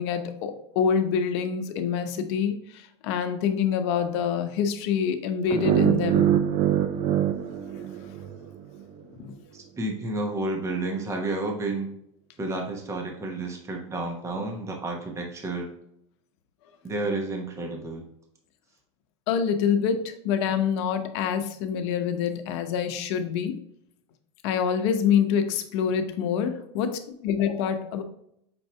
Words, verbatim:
at o- old buildings in my city and thinking about the history embedded in them. Speaking of old buildings, have you ever been to that historical district downtown? The architecture there is incredible. A little bit, but I'm not as familiar with it as I should be. I always mean to explore it more. What's your favorite part of?